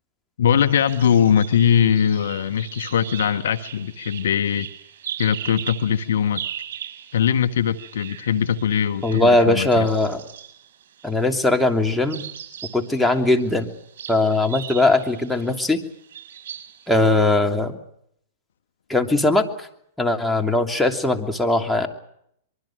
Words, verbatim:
بقول لك يا عبدو، ما تيجي آه، نحكي شوية كده عن الأكل. بتحب إيه كده؟ بت- بتاكل إيه في يومك؟ كلمنا كده. بت- بتحب تاكل إيه والله وبتاكل يا إيه في باشا، يومك إيه؟ انا لسه راجع من الجيم وكنت جعان جدا، فعملت بقى اكل كده لنفسي. آه كان في سمك. انا من عشاق السمك بصراحه يعني.